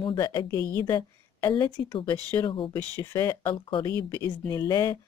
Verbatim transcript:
الحموضة الجيدة التي تبشره بالشفاء القريب بإذن الله.